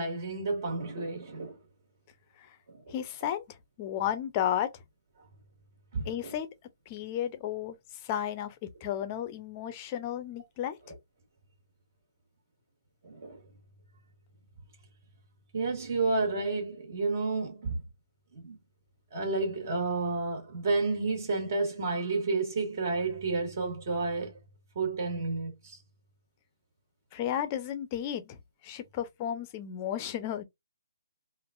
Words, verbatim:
Using the punctuation. He sent one dot. Is it a period or sign of eternal emotional neglect? Yes, you are right. You know, uh, like uh, when he sent a smiley face, he cried tears of joy for ten minutes. Priya doesn't date. She performs emotional